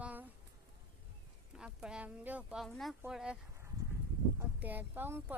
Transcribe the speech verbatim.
પણ આપણે આમ જો પવન ના પડે અત્યારે પવન પડે